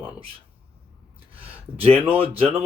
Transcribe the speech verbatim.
જેનો જન્મ